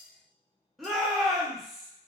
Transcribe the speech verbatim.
Lance!